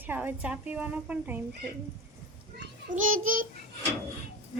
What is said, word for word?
હવે ચા પીવાનો પણ ટાઈમ થઈ ગયો.